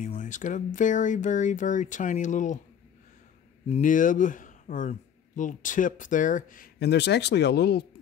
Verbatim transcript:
Anyway, it's got a very, very, very tiny little nib or little tip there, and there's actually a little